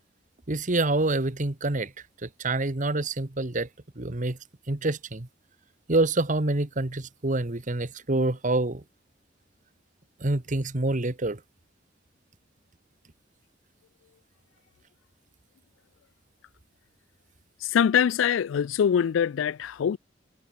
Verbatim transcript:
You see how everything connect. So China is not a simple that makes interesting. You also how many countries go and we can explore how uh, things more later. Sometimes I also wonder that how